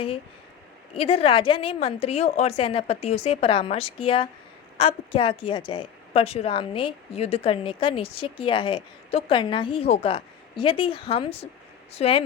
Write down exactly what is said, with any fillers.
है। इधर राजा ने मंत्रियों और सेनापतियों से परामर्श किया, अब क्या किया जाए। परशुराम ने युद्ध करने का निश्चय किया है तो करना ही होगा। यदि हम स्वयं